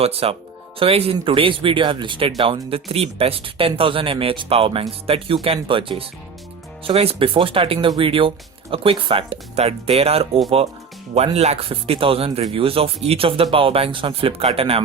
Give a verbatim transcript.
What's up? So guys, in today's video I have listed down the three best ten thousand milliamp hour power banks that you can purchase. So guys, before starting the video, a quick fact that there are over one lakh fifty thousand reviews of each of the power banks on Flipkart and Amazon.